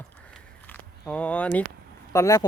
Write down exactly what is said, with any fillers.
อ๋ออันนี้ตอนแรกผม